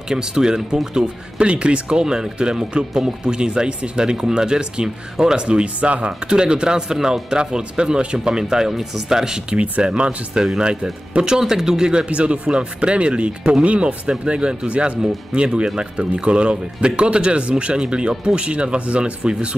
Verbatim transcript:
stu jeden punktów byli Chris Coleman, któremu klub pomógł później zaistnieć na rynku menadżerskim, oraz Luis Zaha, którego transfer na Old Trafford z pewnością pamiętają nieco starsi kibice Manchester United. Początek długiego epizodu Fulham w Premier League, pomimo wstępnego entuzjazmu, nie był jednak w pełni kolorowy. The Cottagers zmuszeni byli opuścić na dwa sezony swój wysłuchany